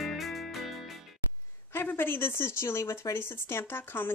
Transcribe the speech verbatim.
Hi everybody, this is Julie with Ready Set Stamp dot com.